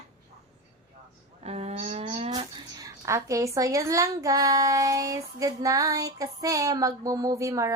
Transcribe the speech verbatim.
Ah, okay, so yun lang guys. Good night kasi magmo-movie marathon.